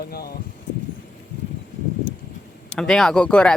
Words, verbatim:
Tengok, kau rap